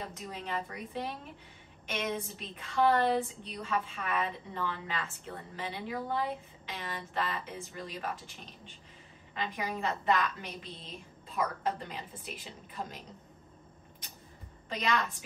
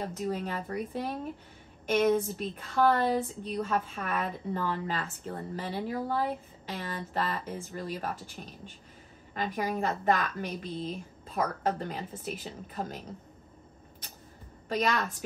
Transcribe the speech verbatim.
of doing everything is because you have had non-masculine men in your life, and that is really about to change. And I'm hearing that that may be part of the manifestation coming. But yeah,